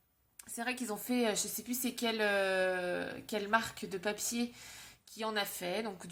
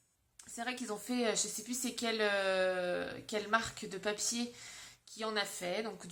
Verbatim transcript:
C'est vrai qu'ils ont fait, je sais plus c'est quelle, euh, quelle marque de papier qui en a fait. Donc